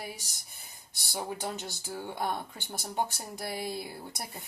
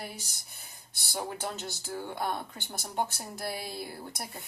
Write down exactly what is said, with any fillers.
days. So we don't just do uh, Christmas and Boxing Day, we take a